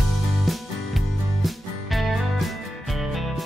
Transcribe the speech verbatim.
(no speech)